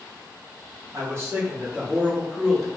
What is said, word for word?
I was sickened at the horrible cruelty